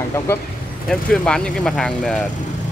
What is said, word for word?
Hàng cao cấp, em chuyên bán những cái mặt hàng